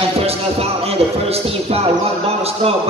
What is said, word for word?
Personal foul and the first team foul. One ball of straw.